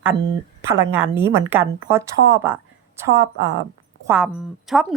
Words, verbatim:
อันพลังงานนี้เหมือนกันเพราะชอบอ่ะชอบอ่าความชอบ